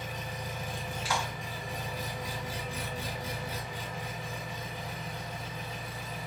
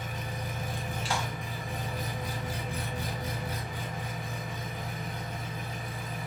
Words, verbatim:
(no speech)